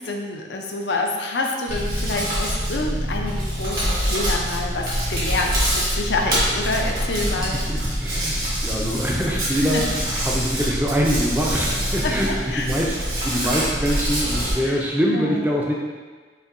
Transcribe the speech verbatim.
Denn, äh, so was hast du denn vielleicht aus irgendeinem großen Fehler mal was gelernt mit Sicherheit, oder? Erzähl mal. Ja, also Fehler habe ich sicherlich so einige gemacht. Die meisten, die meisten Menschen, und es wäre schlimm, wenn ich daraus nicht